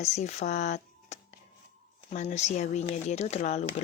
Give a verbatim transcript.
sifat manusiawinya dia tuh terlalu